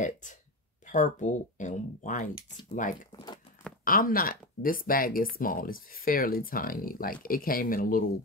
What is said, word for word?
purple and white. Like, I'm not, this bag is small. It's fairly tiny. Like, it came in a little